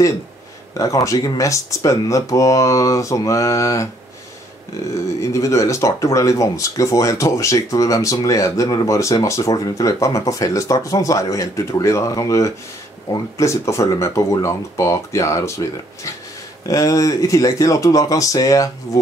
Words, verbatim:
tid. Det er kanskje ikke mest spennende på sånne individuelle starter, hvor det er litt vanskelig å få helt oversikt over hvem som leder når du bare ser masse folk rundt i løypa, men på fellesstart og sånn, så er det jo helt utrolig. Da kan du ordentlig sitte og følge med på hvor langt bak de er og så videre. I tillegg til at du da kan se hvor